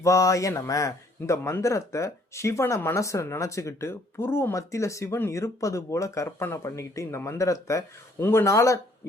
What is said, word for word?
சிவாய நம. இந்த மந்திரத்தை சிவனை மனசுல நினைச்சுக்கிட்டு புருவ மத்தியில சிவன் இருப்பது போல கற்பனை பண்ணிக்கிட்டு இந்த மந்திரத்தை உங்களால